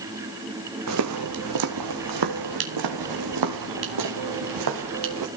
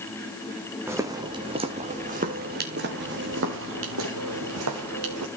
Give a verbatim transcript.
(no speech)